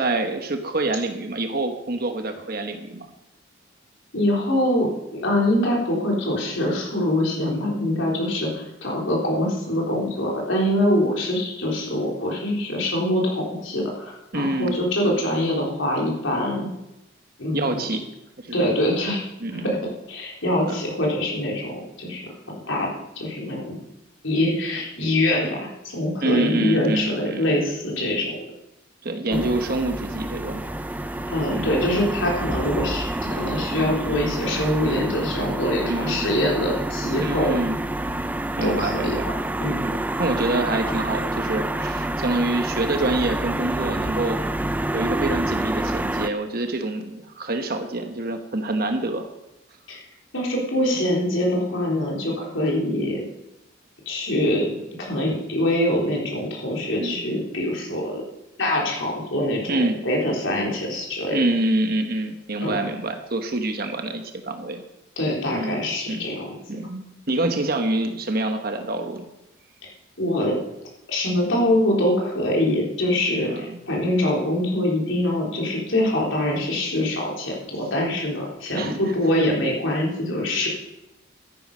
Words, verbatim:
在是科研领域吗？以后工作会在科研领域吗？以后呃应该不会走学术路线吧，应该就是找个公司工作吧。但因为我是就是我不是学生物统计的，然后就这个专业的话，一般嗯药企。对对对，嗯对对，药企或者是那种就是很大就是那种医医院吧，综合医院之类类似这种。对，研究生物制剂这种。嗯，对，就是他可能如果是可能需要做一些生物研究，需要做那种实验的机构，都可以。嗯，那我觉得还挺好的，就是相当于学的专业跟工作能够有一个非常紧密的衔接，我觉得这种很少见，就是很很难得。要是不衔接的话呢，就可以去，可能我也有那种同学去，比如说。大厂做那种 data scientist 之类的。嗯嗯嗯嗯，明白明白，做数据相关的一些岗位。对，大概是这样子。你更倾向于什么样的发展道路？我什么道路都可以，就是反正找工作一定要就是最好当然是事少钱多，但是呢钱不多也没关系，就是